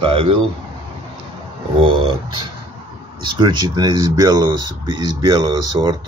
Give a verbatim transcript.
ставил, вот, исключительно из белого, из белого сорта.